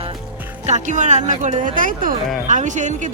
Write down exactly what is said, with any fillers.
কাকিমা রান্না করে দেয়, তাই তো? আমি সেদিনকে